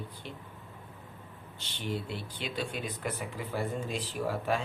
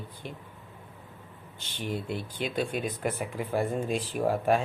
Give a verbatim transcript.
देखिए ये देखिए तो फिर इसका सैक्रिफाइसिंग रेशियो आता है